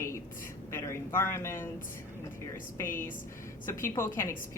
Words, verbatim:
better environment, interior space, so people can experience